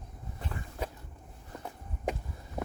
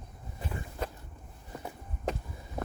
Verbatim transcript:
(no speech)